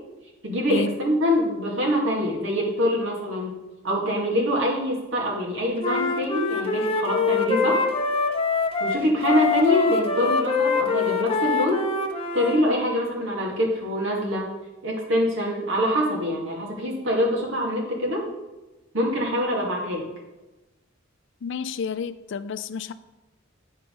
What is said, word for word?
تجيبي ايه. اكستنشن بخامة تانية زي التول مثلا، او تعملي له اي ستايل او يعني اي ديزاين تاني، يعني ماشي خلاص تعمليه صح، وشوفي بخامة تانية زي التول مثلا او حاجة بنفس اللون، تعملي له اي حاجة مثلا من على الكتف ونازلة اكستنشن، على حسب يعني على حسب في ستايلات بشوفها على النت كده، ممكن احاول ابقى ابعتها لك. ماشي يا ريت، بس مش